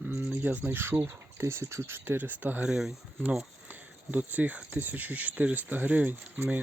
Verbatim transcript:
я знайшов тисячу чотириста гривень. Но до цих тисячі чотириста гривень ми